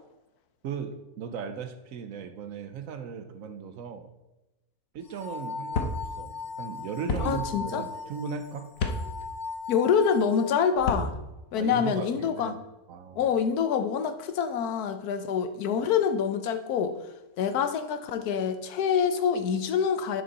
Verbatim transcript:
그 너도 알다시피 내가 이번에 회사를 그만둬서 일정은 상관없어. 한 열흘 아, 정도 진짜? 충분할까? 열흘은 너무 짧아. 아, 왜냐하면 인도가 제일 짧아. 인도가, 아, 어, 인도가 워낙 크잖아. 그래서 열흘은 너무 짧고, 내가 생각하기에 최소 이 주는 가야